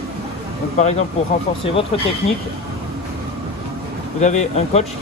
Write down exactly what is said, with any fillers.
Donc par exemple, pour renforcer votre technique, vous avez un coach